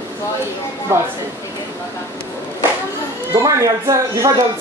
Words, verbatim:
Basta. Domani alza, vi fate alzare.